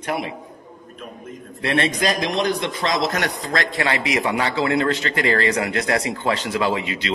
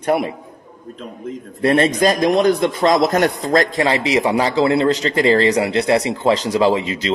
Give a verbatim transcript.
Tell me. We don't leave him. Then exact. Then what is the problem? What kind of threat can I be if I'm not going into restricted areas and I'm just asking questions about what you do?